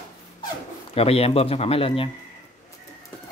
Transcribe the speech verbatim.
Rồi bây giờ em bơm sản phẩm máy lên nha.